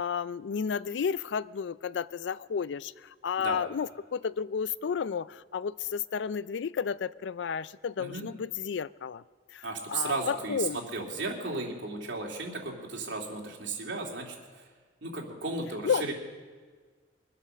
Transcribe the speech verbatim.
ам, не на дверь входную, когда ты заходишь, а, Да. ну, в какую-то другую сторону, а вот со стороны двери, когда ты открываешь, это должно Мгм. быть зеркало. А, чтоб А сразу ты потом смотрел в зеркало и получал ощущение такое, как будто ты сразу смотришь на себя, а значит, ну, как бы комната Ну расширя